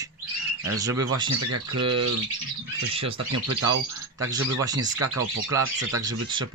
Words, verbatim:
żeby właśnie tak jak ktoś się ostatnio pytał, tak żeby właśnie skakał po klatce, tak żeby trzepał